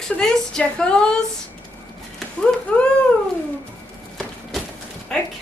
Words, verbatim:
Thanks for this, Jackals. Woohoo! Okay.